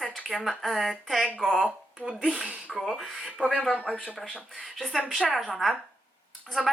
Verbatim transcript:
tego puddingu. Powiem wam, oj przepraszam, że jestem przerażona. Zobaczcie.